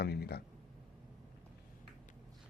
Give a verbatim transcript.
입니다.